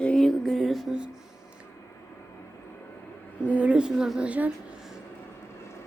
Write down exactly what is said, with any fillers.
Şöyle görüyorsunuz. Görüyorsunuz arkadaşlar.